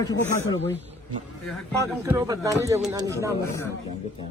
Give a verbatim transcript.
شوفوا قاتلوا ابوي. طاقم كله بداني يبون اني نام.